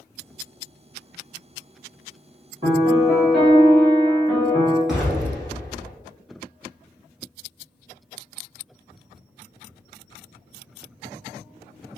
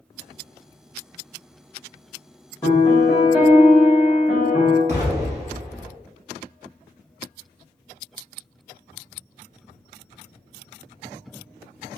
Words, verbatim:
(no speech)